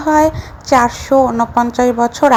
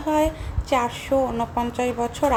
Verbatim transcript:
হয় চারশো উনপঞ্চাশ বছর